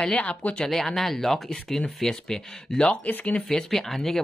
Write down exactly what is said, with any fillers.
पहले आपको चले आना है लॉक स्क्रीन फेस पे। लॉक स्क्रीन फेस पे आने के